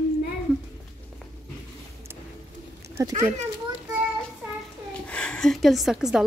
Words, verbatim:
Hadi gel. Anne, burada sakız. Gel sakız da al.